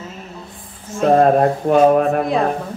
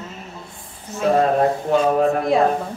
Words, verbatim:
Nice. Suaraku awal. Iya, Bang.